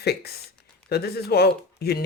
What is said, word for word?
fix. So this is what you need.